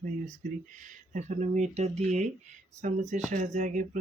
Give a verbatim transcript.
Use করি। এখন আমি এটা দিয়েই চামচের সাহায্যে আগে